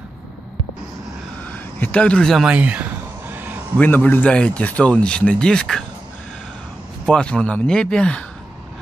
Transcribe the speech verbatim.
Итак, друзья мои, вы наблюдаете солнечный диск в пасмурном небе